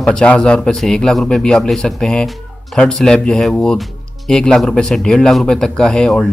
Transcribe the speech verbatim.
पचास हज़ार रुपये से एक लाख रुपए भी आप ले सकते हैं। थर्ड स्लैब जो है वो एक लाख रुपए से डेढ़ लाख रुपए तक का है और